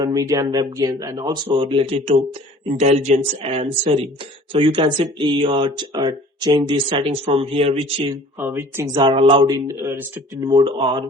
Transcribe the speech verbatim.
media and web games, and also related to intelligence and Siri. So you can simply uh, ch uh, change these settings from here, which is uh, which things are allowed in uh, restricted mode or